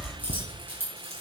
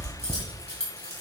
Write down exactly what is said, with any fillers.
(no speech)